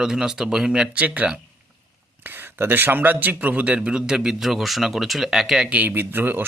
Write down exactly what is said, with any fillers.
অধীনস্থ বোহেমিয়ার চেকরা তাদের সাম্রাজ্যিক প্রভুদের বিরুদ্ধে বিদ্রোহ ঘোষণা করেছিল। একে একে এই বিদ্রোহে ও